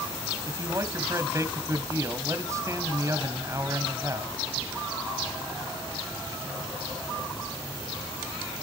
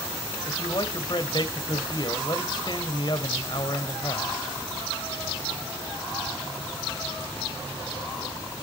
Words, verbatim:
If you like your bread baked a good deal, let it stand in the oven an hour and a half.